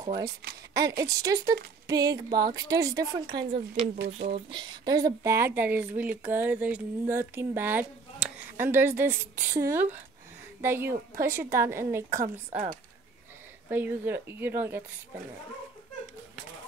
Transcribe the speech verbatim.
course. And it's just a big box. There's different kinds of BeanBoozled. There's a bag that is really good. There's nothing bad. And there's this tube that you push it down and it comes up. But you, you don't get to spin it.